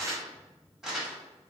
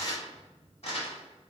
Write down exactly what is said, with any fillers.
(no speech)